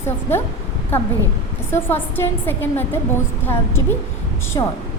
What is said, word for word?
of the company. So first and second method both have to be shown.